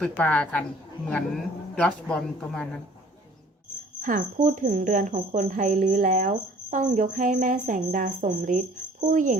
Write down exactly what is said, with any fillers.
ปรึกษากันเหมือนดอสบอลประมาณนั้นหากพูดถึงเรือนของคนไทยลื้อแล้วต้องยกให้แม่แสงดาสมฤทธิ์ผู้หญิง